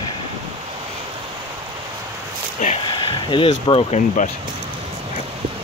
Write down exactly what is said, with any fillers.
It is broken, but